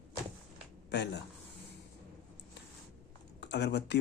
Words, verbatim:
पहला, अगरबत्ती